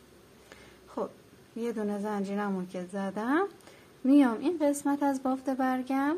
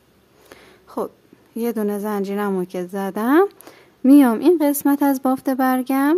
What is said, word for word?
خب یه دونه زنجیرمو که زدم، میام این قسمت از بافت برگم